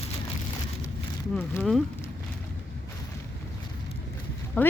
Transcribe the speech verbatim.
Угу.